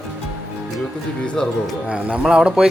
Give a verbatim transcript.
ഇരുപത്തഞ്ച് പീസ് അറുന്നൂറ് രൂപ. നമ്മൾ അവിടെ പോയി